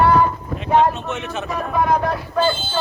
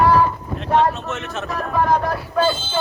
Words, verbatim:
এক লাখ নব্বই হলে ছাড়বে না।